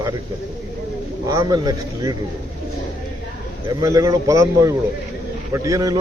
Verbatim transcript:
ಆಮೇಲೆ next ಲೀಡರ್ಗಳು M L ಎಗಳು ಫಲಾನುಭವಿಗಳು ಬಟ್ ಏನು ಇಲ್ಲ